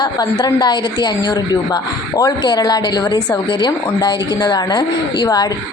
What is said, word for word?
പന്ത്രണ്ടായിരത്തി അഞ്ഞൂറ് രൂപ. ഓൾ കേരള ഡെലിവറി സൗകര്യം ഉണ്ടായിരിക്കുന്നതാണ്. ഈ വാർഡ്